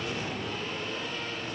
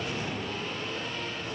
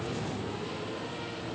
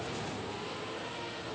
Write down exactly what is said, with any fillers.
(no speech)